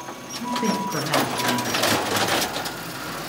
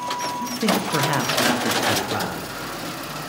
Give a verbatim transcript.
I think perhaps